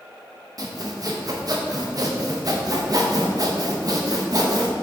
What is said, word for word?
(no speech)